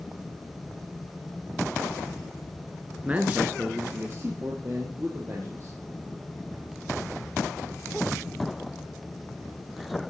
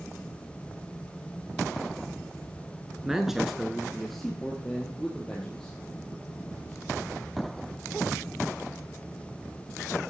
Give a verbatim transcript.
Manchester used to be a seaport and with a vengeance.